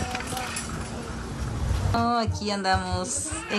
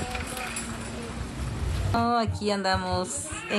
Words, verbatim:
Oh, aquí andamos